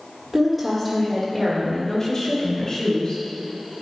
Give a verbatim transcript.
Billy tossed her head airily, though she shook in her shoes.